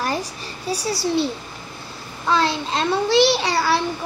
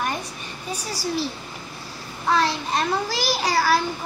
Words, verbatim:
Guys, this is me. I'm Emily, and I'm